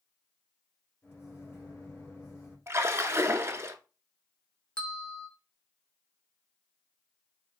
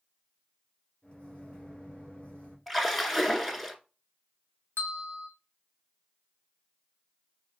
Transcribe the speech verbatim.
(no speech)